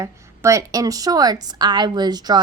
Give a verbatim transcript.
But in shorts, I was drawing